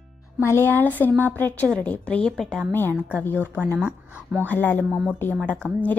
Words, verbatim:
മലയാള cinema പ്രേക്ഷകരുടെ പ്രിയപ്പെട്ട അമ്മയാണ് കവിയൂർ പൊന്നമ്മ. മോഹൻലാലും മമ്മൂട്ടിയും അടക്കം നിര